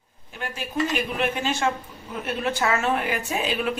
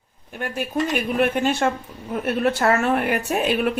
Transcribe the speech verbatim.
এবার দেখুন এগুলো এখানে সব এগুলো ছাড়ানো হয়ে গেছে। এগুলো